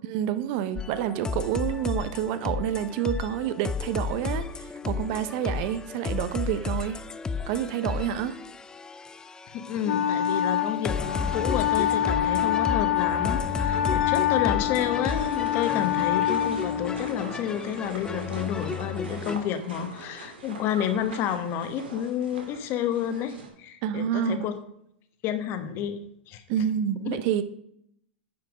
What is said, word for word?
Ừm, đúng rồi, vẫn làm chỗ cũ mà mọi thứ vẫn ổn nên là chưa có dự định thay đổi á. Ủa, còn bà sao vậy? Sao lại đổi công việc rồi? Có gì thay đổi hả? Ừm, tại vì là công việc cũ của tôi tôi cảm thấy không có hợp lắm. Hồi trước tôi làm sale á, tôi cảm thấy tôi không có tố chất làm sale, thế là bây giờ tôi đổi qua những cái công việc nó liên quan đến văn phòng, nó ít ít sale hơn đấy. À, Để tôi thấy cuộc yên hẳn đi. ừm, vậy thì